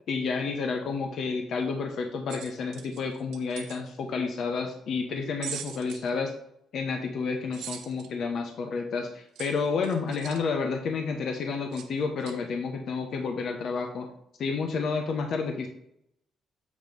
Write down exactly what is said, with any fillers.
Y ya literal como que el caldo perfecto para que sean ese tipo de comunidades tan focalizadas y tristemente focalizadas en actitudes que no son como que las más correctas. Pero bueno, Alejandro, la verdad es que me encantaría seguir hablando contigo, pero me temo que tengo que volver al trabajo. Seguimos charlando de esto más tarde, quizás.